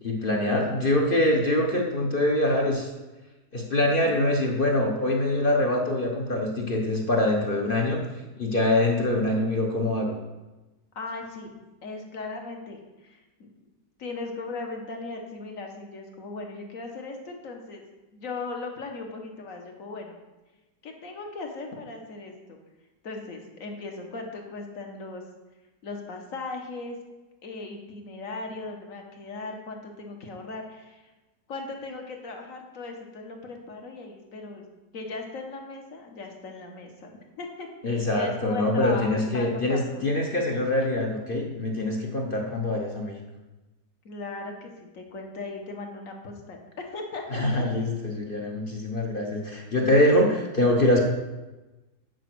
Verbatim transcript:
Y planear, yo digo que, el- yo digo que el punto de viajar es, es planear y uno decir, bueno, hoy me dio el arrebato, voy a comprar los tiquetes para dentro de un año y ya dentro de un año miro cómo hago. Ay, sí, es claramente. Tienes como una mentalidad similar, sí, yo es como, bueno, yo quiero hacer esto, entonces yo lo planeo un poquito más, yo como, bueno, ¿qué tengo que hacer para hacer esto? Entonces, empiezo, ¿cuánto cuestan los, los pasajes, eh, itinerario, dónde me va a quedar, cuánto tengo que ahorrar, cuánto tengo que trabajar, todo eso, entonces lo preparo y ahí espero que ya está en la mesa, ya está en la mesa. Es Exacto, como el no, pero tienes trabajo que, paso a tienes, paso. tienes que hacerlo realidad, ¿ok? Me tienes que contar cuando vayas a México. Claro que sí, te cuento ahí, te mando una postal. Ah, listo, Juliana, muchísimas gracias. Yo te dejo, tengo que ir a